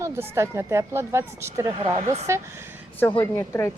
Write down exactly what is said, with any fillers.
Достатньо тепло, двадцять чотири градуси. Сьогодні третє